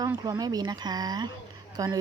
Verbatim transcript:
ต้องครัวแม่บีนะคะก่อนอื่น